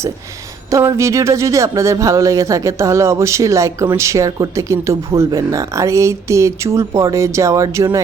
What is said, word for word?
তো আমার ভিডিওটা যদি আপনাদের ভালো লেগে থাকে তাহলে অবশ্যই লাইক কমেন্ট শেয়ার করতে কিন্তু ভুলবেন না। আর এই তে চুল পড়ে যাওয়ার জন্য